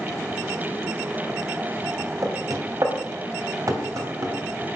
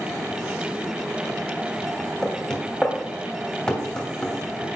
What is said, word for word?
(no speech)